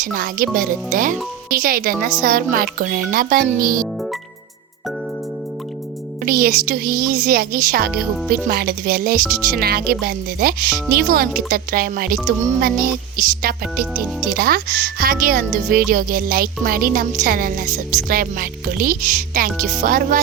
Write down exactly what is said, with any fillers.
ಚೆನ್ನಾಗಿ ಬರುತ್ತೆ. ಈಗ ಇದನ್ನ ಸರ್ವ್ ಮಾಡ್ಕೊಳ್ಳೋಣ ಬನ್ನಿ. ನೋಡಿ ಎಷ್ಟು ಈಸಿಯಾಗಿ ಶಾವಿಗೆ ಉಪ್ಪಿಟ್ಟು ಮಾಡಿದ್ವಿ ಅಲ್ಲ, ಎಷ್ಟು ಚೆನ್ನಾಗಿ ಬಂದಿದೆ. ನೀವು ಒಂದ್ಕಿತ ಟ್ರೈ ಮಾಡಿ, ತುಂಬಾ ಇಷ್ಟಪಟ್ಟು ತಿಂತೀರಾ. ಹಾಗೆ ಒಂದು ವಿಡಿಯೋಗೆ ಲೈಕ್ ಮಾಡಿ, ನಮ್ಮ ಚಾನಲ್ನ ಸಬ್ಸ್ಕ್ರೈಬ್ ಮಾಡ್ಕೊಳ್ಳಿ. Thank you for watching.